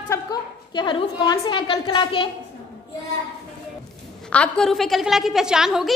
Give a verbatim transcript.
सबको कि हरूफ कौन से हैं कलकला के? आपको हरूफ कलकला की पहचान हो गई?